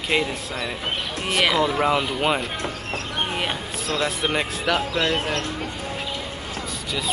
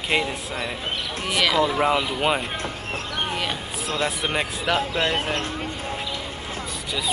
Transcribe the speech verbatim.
Cadence sign. It's yeah. called round one. Yeah. So that's the next stop, guys. And it's just